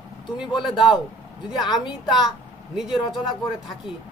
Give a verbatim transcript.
তুমি বলে দাও, যদি আমি তা নিজে রচনা করে থাকি